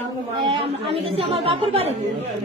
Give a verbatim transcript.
আমি গেছি আমার বাপুর বাড়ি।